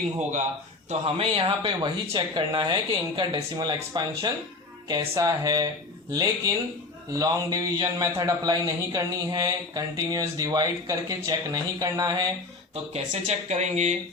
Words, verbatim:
होगा, तो हमें यहाँ पे वही चेक करना है कि इनका डेसिमल एक्सपेंशन कैसा है, लेकिन लॉन्ग डिवीजन मेथड अप्लाई नहीं करनी है, कंटिन्यूअस डिवाइड करके चेक नहीं करना है। तो कैसे चेक करेंगे?